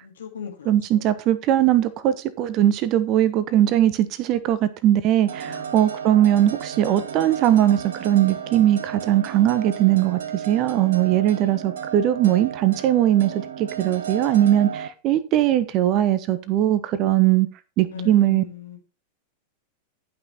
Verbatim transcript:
조금 그럼 그렇죠. 진짜 불편함도 커지고 눈치도 보이고 굉장히 지치실 것 같은데 어 그러면 혹시 어떤 상황에서 그런 느낌이 가장 강하게 드는 것 같으세요? 어 뭐 예를 들어서 그룹 모임, 단체 모임에서 특히 그러세요? 아니면 일 대 일 대화에서도 그런 느낌을 음.